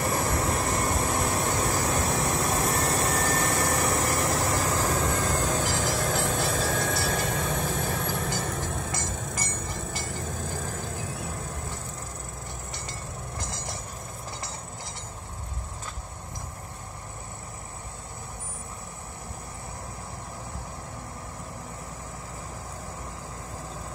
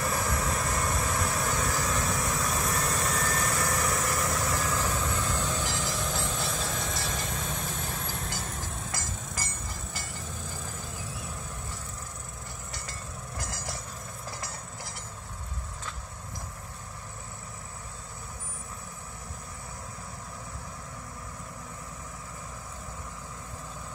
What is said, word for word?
(no speech)